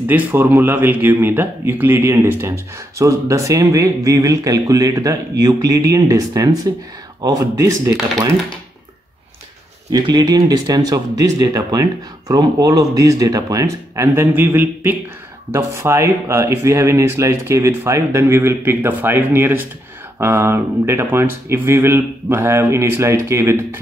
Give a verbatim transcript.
this formula will give me the Euclidean distance. So the same way we will calculate the Euclidean distance of this data point, Euclidean distance of this data point from all of these data points, and then we will pick the five, uh, if we have initialized k with five, then we will pick the five nearest uh, data points. If we will have initialized k with three